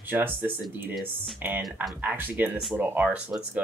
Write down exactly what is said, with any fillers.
just this Adidas, and I'm actually getting this little R, so let's go